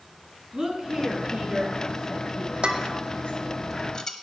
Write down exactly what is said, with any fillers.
"Look here, Peter," said Peter to Fox.